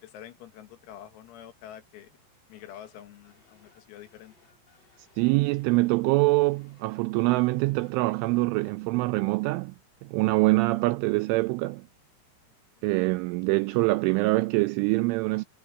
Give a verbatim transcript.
estar encontrando trabajo nuevo cada que migrabas a, un, a una ciudad diferente. Sí, este, me tocó afortunadamente estar trabajando re- en forma remota una buena parte de esa época. Eh, de hecho, la primera vez que decidí irme de una